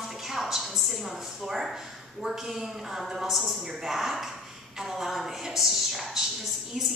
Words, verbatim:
off the couch and sitting on the floor, working um, the muscles in your back and allowing the hips to stretch. Just easy